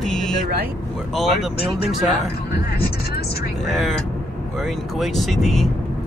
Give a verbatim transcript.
The, the right? Where all right. the buildings are. On the left, the first ring there. We're in Kuwait City.